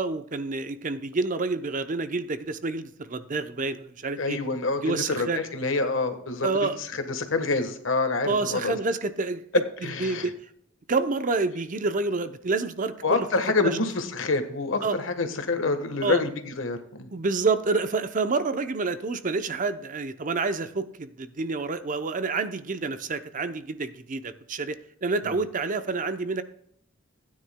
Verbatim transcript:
وكان كان بييجي لنا راجل بيغيّر لنا جلدة كده اسمها جلدة الردّاغ باين والّا مش عارف إيه، أيوًا آه، جوّه جلدة السخّان. الردّاخ اللي هي آه، بالضبط جلدة آه. السخّان، ده سخّان غاز، آه، أنا عارف آه، النوع ده سخّان أصلًا. غاز كانت كانت ب ب كام مرّة بييجي لي الراجل بت لازم تتغيّر كل وأكتر فترة حاجة كده عشان بتبوظ في السخّان، وأكتر آه، حاجة السخّان آه، اللي الراجل آه. بييجي يغيّرها. إمم. بالضبط ر ف فمرّة الراجل ما لقيتهوش، ما لقيتش حد، آآ طَب أنا عايز أفُك ال الدنيا ورا و وأنا عندي الجلدة نفسها، كانت عندي الجلدة الجديدة كنت شاريها، لإن أنا إمم. اتعوّدت عليها فأنا عندي منها